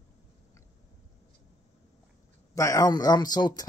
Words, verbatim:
Like I'm, I'm so tired.